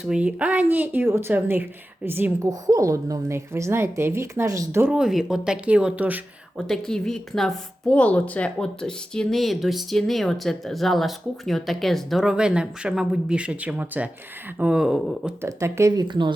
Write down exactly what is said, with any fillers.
своїй Ані, і оце в них взимку холодно в них, ви знаєте, вікна ж здорові, отакі отож, отакі вікна в пол, оце от стіни до стіни, оце зала з кухні, отаке здоровене, ще, мабуть, більше, ніж оце, о, от таке вікно